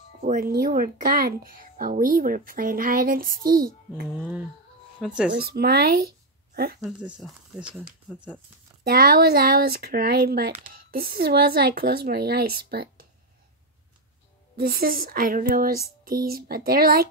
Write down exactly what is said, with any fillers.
when you were gone, while we were playing hide and seek. Mm. What's this? It was my... Huh? What's this one? This one. What's up? That was I was crying, but this is once I closed my eyes, but this is, I don't know what's these, but they're like